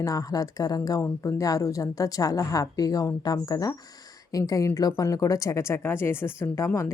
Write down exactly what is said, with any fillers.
ఆహ్లాదకరంగా ఉంటుంది. ఆ రోజంతా చాలా హ్యాపీగా ఉంటాం కదా! ఇంకా ఇంట్లో పనులు కూడా చకచకా చేసేస్తుంటాము. అందుకే